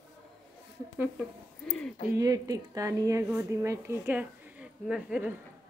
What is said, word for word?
ये टिकता नहीं है गोदी में, ठीक है। मैं फिर